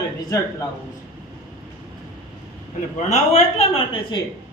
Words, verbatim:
Result લાવવું છે. અને ભણાવવું એટલા માટે છે